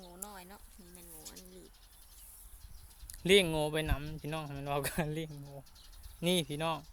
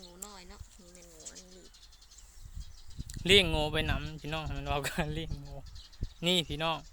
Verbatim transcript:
งูน้อยเนาะมันเป็นงูอันนี้เลี้ยงงูไปนำพี่น้องมันว่ากันเลี้ยงงูนี่พี่น้อง